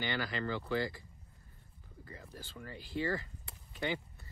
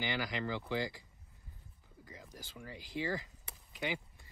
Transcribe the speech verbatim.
Anaheim real quick. Grab this one right here. Okay.